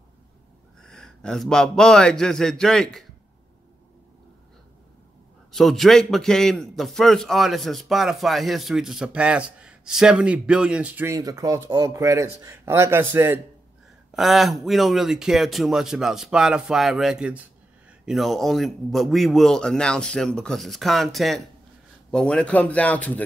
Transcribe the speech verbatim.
That's my boy, just hit Drake. So Drake became the first artist in Spotify history to surpass seventy billion streams across all credits. And like I said, uh, we don't really care too much about Spotify records, you know, only, but we will announce them because it's content. But when it comes down to the